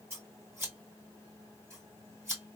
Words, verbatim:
(no speech)